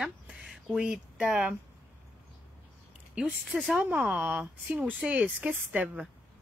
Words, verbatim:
kuid just seesama sinu sees kestev